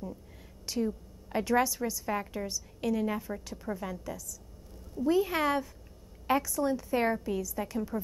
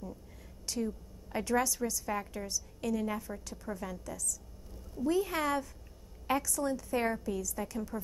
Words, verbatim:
to address risk factors in an effort to prevent this. We have excellent therapies that can prevent